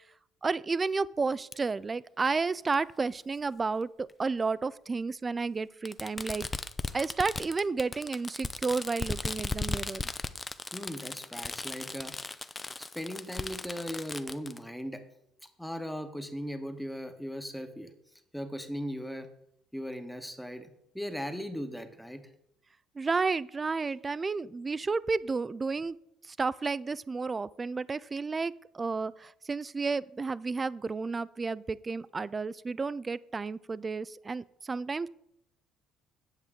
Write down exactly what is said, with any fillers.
or even your posture. Like I start questioning about a lot of things when I get free time. Like I start even getting insecure while looking at the mirror. Hmm, that's facts. Like uh, spending time with uh, your own mind or uh, questioning about your yourself. Yeah. You are questioning your your inner side. We rarely do that, right? Right, right. I mean, we should be do- doing stuff like this more often, but I feel like uh, since we are- have we have grown up, we have become adults, we don't get time for this, and sometimes